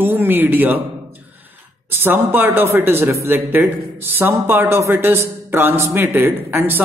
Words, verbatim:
two media. Some part of it is reflected, some part of it is transmitted, and some